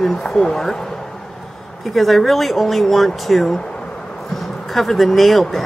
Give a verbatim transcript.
and four, because I really only want to cover the nail bed.